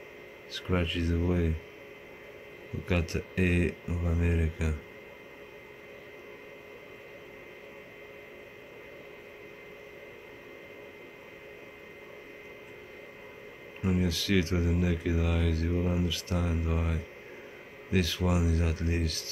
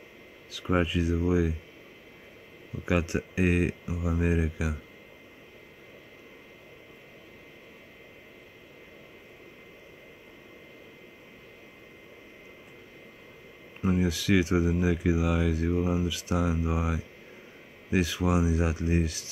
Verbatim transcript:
scratches away. We've got the A of America. When you see it with the naked eyes, you will understand why this one is at least